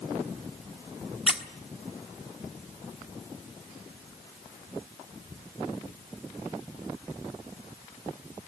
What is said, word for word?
(no speech)